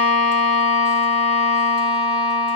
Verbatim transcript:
(no speech)